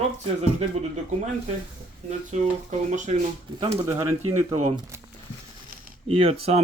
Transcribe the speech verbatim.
В коробці завжди будуть документи на цю кавомашину і там буде гарантійний талон. І от сам